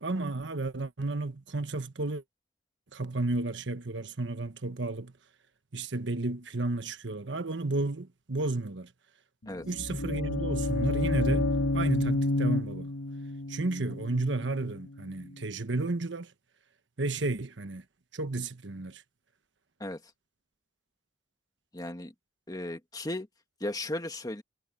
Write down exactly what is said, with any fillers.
Ama abi adamların o kontra futbolu kapanıyorlar, şey yapıyorlar. Sonradan topu alıp işte belli bir planla çıkıyorlar. Abi onu boz, bozmuyorlar. üç Evet. sıfır geride olsunlar yine de aynı taktik devam baba. Çünkü oyuncular harbiden hani tecrübeli oyuncular ve şey hani çok disiplinliler. Evet. Yani e, ki ya şöyle söyleyeyim.